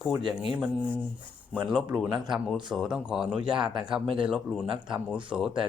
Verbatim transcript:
พูดอย่างนี้มันเหมือนลบหลู่นักธรรมอาวุโสต้องขออนุญาตนะครับไม่ได้ลบหลู่นักธรรมอาวุโสแต่